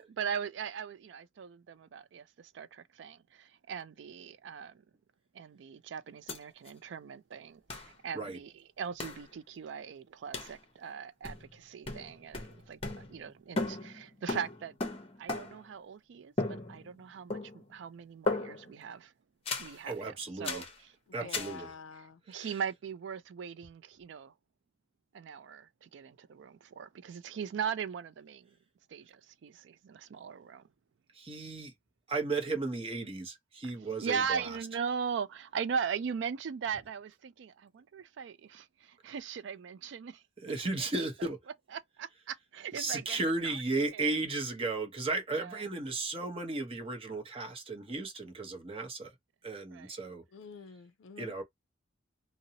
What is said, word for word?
but I was, I, I was, you know, I told them about, yes, the Star Trek thing and the, um, and the Japanese American internment thing and right. the L G B T Q I A plus uh, advocacy thing. And like, you know, and the fact that I don't know how old he is, but I don't know how much, how many more years we have. We have oh, absolutely. So, absolutely. Uh, he might be worth waiting, you know, an hour to get into the room for, because it's, he's not in one of the main stages. He's, he's in a smaller room. He, I met him in the eighties. He was yeah, a blast. I know. I know. You mentioned that, and I was thinking, I wonder if I should I mention security y- ages ago, because I, yeah. I ran into so many of the original cast in Houston because of NASA, and right. so mm-hmm. you know,